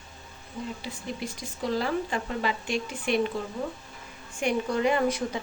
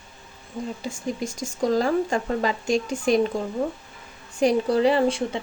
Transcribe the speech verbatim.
একটা slip stitch করলাম, তারপর বাড়তি একটি চেইন করব। চেইন করে আমি সুতা